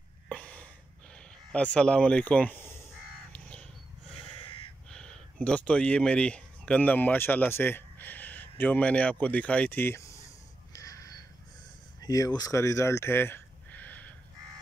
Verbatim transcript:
अस्सलाम वालेकुम दोस्तों, ये मेरी गंदम माशाल्लाह से जो मैंने आपको दिखाई थी, ये उसका रिज़ल्ट है।